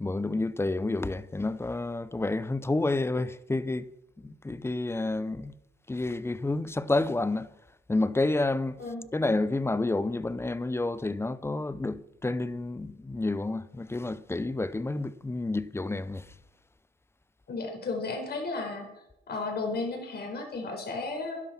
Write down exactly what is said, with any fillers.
mượn được bao nhiêu tiền, ví dụ vậy, thì nó có có vẻ hứng thú với, với cái cái cái cái, cái, cái, cái hướng sắp tới của anh đó. Nhưng mà cái cái này khi mà ví dụ như bên em nó vô thì nó có được training nhiều không ạ? Nó kiểu là kỹ về cái mấy dịch vụ này không nhỉ? Dạ, thường thì em thấy là uh, domain ngân hàng á, thì họ sẽ